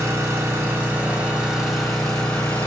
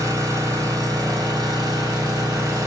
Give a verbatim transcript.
(no speech)